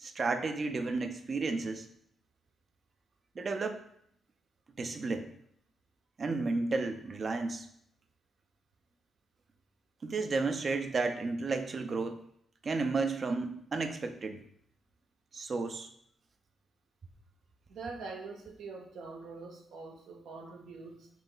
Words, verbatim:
strategy driven experiences, they develop discipline and mental reliance. This demonstrates that intellectual growth can emerge from unexpected source. The diversity of genres also contributes.